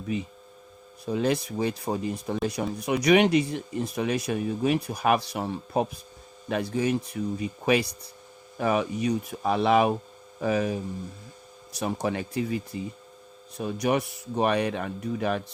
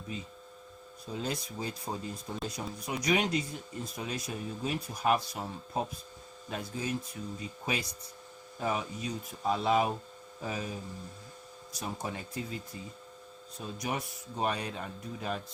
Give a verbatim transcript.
be. So let's wait for the installation. So during this installation, you're going to have some pops that's going to request uh, you to allow um, some connectivity. So just go ahead and do that